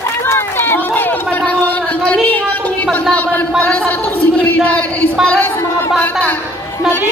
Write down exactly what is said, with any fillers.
Ang panahon, ang galing atong ipaglaban para sa atong seguridad is para sa mga bata.